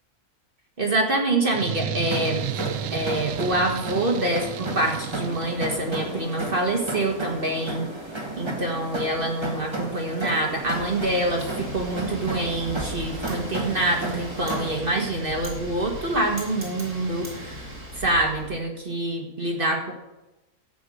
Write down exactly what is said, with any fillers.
Exatamente, amiga. É, é, o avô dessa, por parte de mãe dessa minha prima, faleceu também. Então, e ela não acompanhou nada. A mãe dela ficou muito doente, ficou internada um tempão. E aí, imagina, ela do outro lado do mundo, sabe? Tendo que lidar com